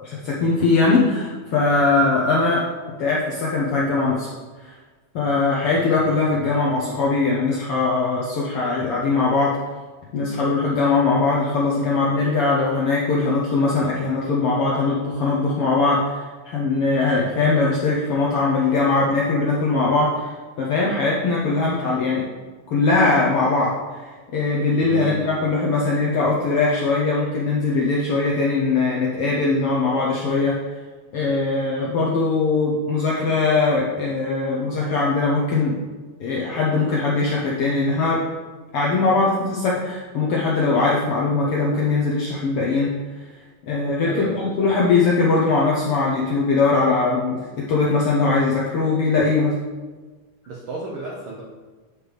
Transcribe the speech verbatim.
ساكنين فيه يعني. فانا كنت قاعد في السكن بتاع الجامعه نفسه. فحياتي بقى كلها في الجامعه مع صحابي، يعني نصحى الصبح قاعدين مع بعض، نصحى نروح الجامعه مع بعض، نخلص الجامعه بنرجع، لو هناكل هنطلب مثلا اكل هنطلب مع بعض، هنطبخ هنطبخ مع بعض، هن فاهم، بنشترك في مطعم من الجامعه بناكل بناكل مع بعض. ففاهم حياتنا كلها متعب يعني، كلها مع بعض. إيه، بالليل هنرجع كل واحد مثلا يرجع اوضته يريح شويه، ممكن ننزل بالليل شويه تاني ن- نتقابل نقعد مع بعض شويه. آه، برضو مذاكرة. آه، مذاكرة عندنا ممكن آه، حد ممكن حد يشرح للتاني، إن إحنا قاعدين مع بعض في نفس السكن. ممكن حد لو عارف معلومة كده ممكن ينزل يشرح للباقيين. آه، غير كده برضو كل واحد بيذاكر برضو مع نفسه مع اليوتيوب، بيدور على التوبيك مثلا لو عايز يذاكره بيلاقيه مثلا. بس التواصل بيبقى اسهل بقى.